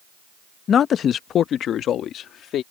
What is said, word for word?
Not that his portraiture is always fake.